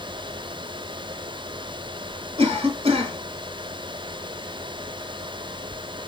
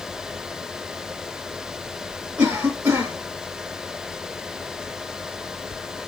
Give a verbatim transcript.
(no speech)